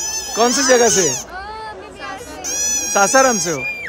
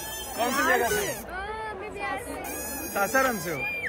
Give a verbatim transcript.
कौन सी जगह से? सासाराम से हो?